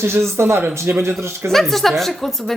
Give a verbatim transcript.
się zastanawiam, czy nie będzie troszeczkę za niskie. Jak coś na przykucu będzie.